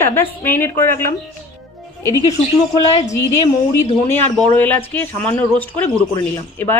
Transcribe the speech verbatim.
একটা, ব্যাস ম্যারিনেট করে রাখলাম। এদিকে শুকনো খোলায় জিরে, মৌরি, ধনে আর বড় এলাচকে সামান্য রোস্ট করে গুঁড়ো করে নিলাম। এবার